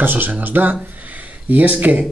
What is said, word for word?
caso se nos da, y es que